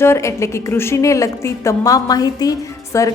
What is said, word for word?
એટલે કે કૃષિને લગતી તમામ માહિતી સરકાર